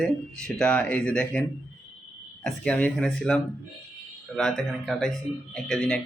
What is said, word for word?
সেটা এই যে দেখেন, আজকে আমি এখানে ছিলাম, রাত এখানে কাটাইছি, একটা দিন এক